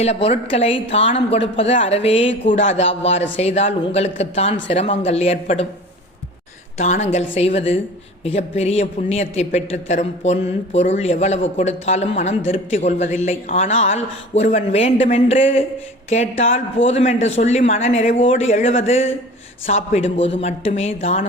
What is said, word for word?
சில பொருட்களை தானம் கொடுப்பது அறவே கூடாது. அவ்வாறு செய்தால் உங்களுக்குத்தான் சிரமங்கள் ஏற்படும். தானங்கள் செய்வது மிகப்பெரிய புண்ணியத்தை பெற்றுத்தரும். பொன் பொருள் எவ்வளவு கொடுத்தாலும் மனம் திருப்தி கொள்வதில்லை. ஆனால் ஒருவன் வேண்டுமென்று கேட்டால் போதுமென்று சொல்லி மன நிறைவோடு எழுவது, சாப்பிடும்போது மட்டுமே தானம்